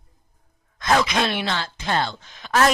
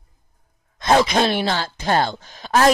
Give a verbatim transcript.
How can you not tell? I